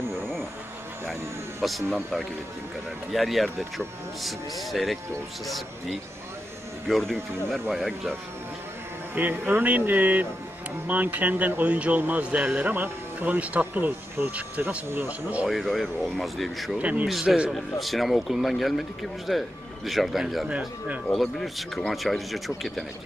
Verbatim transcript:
Bilmiyorum ama yani basından takip ettiğim kadarıyla yer yerde çok sık, seyrek de olsa sık değil. Gördüğüm filmler bayağı güzel filmler. Ee, örneğin e, mankenden oyuncu olmaz derler ama Kıvanç Tatlıtuğ çıktı. Nasıl buluyorsunuz? Hayır hayır olmaz diye bir şey olur mu? Biz de sinema okulundan gelmedik ki, biz de dışarıdan geldik. Evet, evet. Olabilir. Kıvanç ayrıca çok yetenekli.